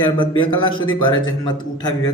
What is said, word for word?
ત્યારબાદ બે કલાક સુધી ભારે જહેમત ઉઠાવી